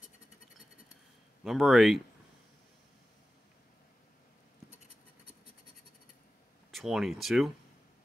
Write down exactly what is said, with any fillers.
Number eight. twenty-two.